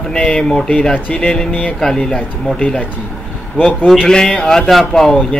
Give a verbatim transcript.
आपने मोटी इलायची ले लेनी है, काली इलायची, मोटी इलायची, वो कूट लें आधा पाव।